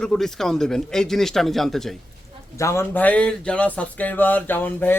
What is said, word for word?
Discount দেবেন এই জিনিসটা আমি জানতে চাই। জামান ভাইয়ের যারা সাবস্ক্রাইবার, জামান ভাইয়ের